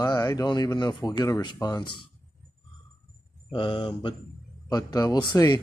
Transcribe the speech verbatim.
I don't even know if we'll get a response, um, but but uh, we'll see.